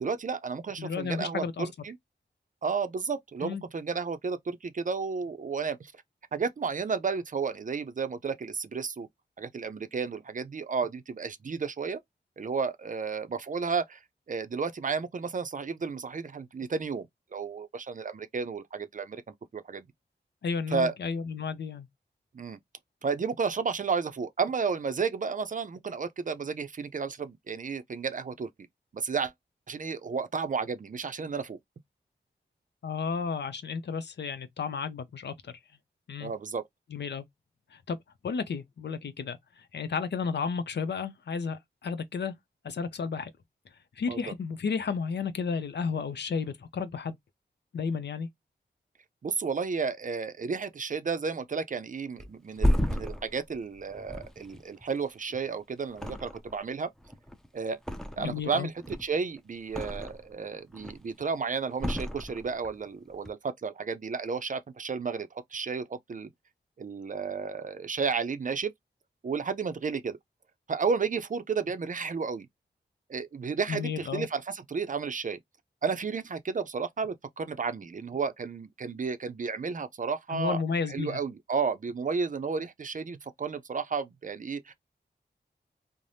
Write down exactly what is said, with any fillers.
دلوقتي لأ، أنا ممكن أشرب دلوقتي ما فنجان فيش حاجة قهوة بتأثّر. تركي آه بالضبط، اللي هو إمم. ممكن فنجان قهوة كده تركي كده و وأنام. حاجات معيّنة بقى اللي بتفوّقني، زي ب زي ما قُلت لك الإسبريسو، الحاجات الأمريكانو، الحاجات دي آه، دي بتبقى شديدة شوية، اللي هو آآ مفعولها آآ دلوقتي معايا ممكن مثلًا صاح يفضل مصحّيني لحد لتاني يوم، لو مثلًا الأمريكانو والحاجات الأمريكان كوفي والحاجات دي. أيوه ف النوع ك أيوه الأنواع دي يعني. إمم. فدي ممكن أشربها عشان لو عايز أفوق، أمّا لو المزاج بقى مثلًا ممكن أوقات كده مزاجي يهفّني كده عايز أشرب يعني إيه، فنجان قهوة تركي، بس ده عشان إيه، هو طعمه عجبني مش عشان إن أنا أفوق. آه، عشان أنت بس يعني الطعم عاجبك مش أكتر يعني. إمم، آه بالضبط. جميل أوي. طب باقول لك إيه، باقول لك إيه كده، يعني تعالَ كده نتعمّق شوية بقى، عايز آخدك كده أسألك سؤال بقى حلو، في ريحة اتفضل. في ريحة معيّنة كده للقهوة أو الشاي بتفكّرك بحد دايمًا يعني؟ بُص والله هي آآ ريحة الشاي ده زي ما قُلت لك يعني إيه، م من ال من الحاجات ال ال الحلوة في الشاي أو كده، أنا لمّا أنا كنت باعملها، آآ أنا كنت جميل أوي. باعمل حتّة شاي ب آآ ب بطريقة معيّنة، اللي هو مش شاي كشري بقى والّا ال والّا الفتلة والحاجات دي، لأ اللي هو الشاي عارف أنت الشاي المغري، تحط الشاي وتحط ال ال الشاي عليه الناشف ولحد ما يتغلي كده، فأول ما ييجي يفور كده بيعمل ريحة حلوة أوي. آآ الريحة دي جميل آه. بتختلف على حسب طريقة عمل الشاي. أنا في ريحة كده بصراحة بتفكّرني بعمي، لإن هو كان كان بي كان بيعملها النوع بصراحة المميز حلو ليها. أوي، آه، ب مميز إن هو ريحة الشاي دي بتفكّرني بصراحة ب يعني إيه